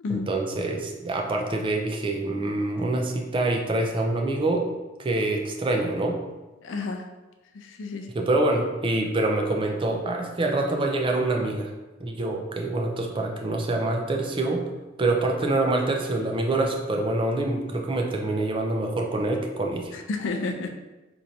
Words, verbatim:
Entonces, a partir de ahí dije, "Mm, una cita y traes a un amigo, qué extraño, ¿no?". Ajá. Sí, sí, sí. Dije, pero bueno, y, pero me comentó, ah, es que al rato va a llegar una amiga. Y yo, ok, bueno, entonces para que no sea mal tercio, pero aparte no era mal tercio, el amigo era súper bueno onda y creo que me terminé llevando mejor con él que con ella.